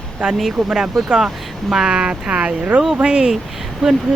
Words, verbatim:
ตอนนี้ครูมาดามปุ้ยก็มาถ่ายรูปให้เพื่อนๆ